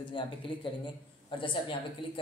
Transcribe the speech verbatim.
यहाँ पे क्लिक करेंगे और जैसे आप यहाँ पे क्लिक